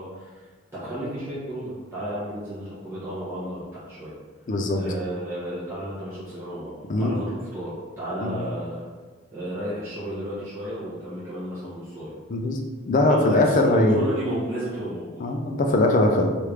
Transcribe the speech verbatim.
طب خلي في شويه مرونه، تعالى ننزل نشرب كوبايه قهوه مع بعض تحت شويه. بالظبط. آه، تعالى ننزل نشرب سيجاره مع بعض، تعالى مم. نطلب فطار، تعالى آه، رايح الشغل دلوقتي شويه ونكمل كمان مثلا نص ساعه. بس ده في الاخر هي، المرونه دي لازم تبقى موجوده. آه، ده في الاخر هيخلي